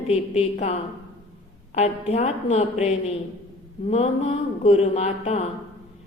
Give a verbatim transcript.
दीपिका अध्यात्म प्रेमी मम गुरुमाता